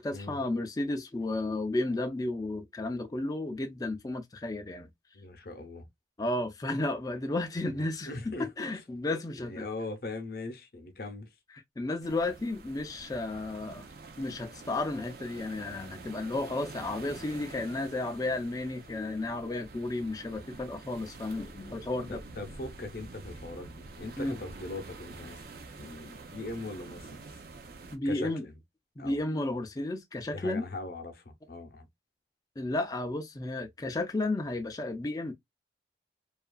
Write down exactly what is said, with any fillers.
مم. افتتحة مرسيدس وبي ام دبليو والكلام ده كله جدا فوق ما تتخيل يعني. ما شاء الله. اه فلا بقى دلوقتي الناس الناس مش هت... اه فاهم ماشي نكمل. الناس دلوقتي مش آه، مش هتستعار من الحته دي يعني. هتبقى اللي هو خلاص العربيه صيني دي كانها زي عربيه الماني كانها عربيه كوري، مش هيبقى في فرق خالص فاهم في الحوار ده. طب طب فكك انت في الحوارات دي، انت مم. كتفضيلاتك انت مثلا بي ام ولا مرسيدس بي ام كشكل؟ بي اه ام ولا مرسيدس دي حاجة كشكلا؟ انا حابب اعرفها. اه اه لا بص هي كشكلا هيبقى شا... بي ام